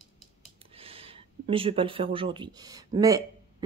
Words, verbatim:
Mais je vais pas le faire aujourd'hui. Mais